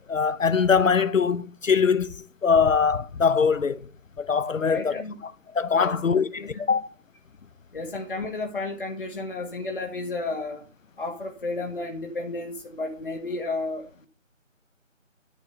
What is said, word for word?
uh, and the money to chill with uh, the whole day. But after marriage, Right. the, And the can't yes, do anything. yes, and coming to the final conclusion, uh, single life is uh, offer freedom, the independence, but maybe uh,